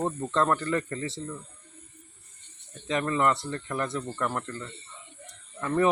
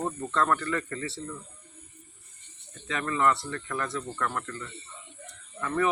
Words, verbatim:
বহুত বোকা মাটিলৈ খেলিছিলোঁ। এতিয়া আমি ল'ৰা ছোৱালী খেলা যে বোকা মাটিলৈ, আমিও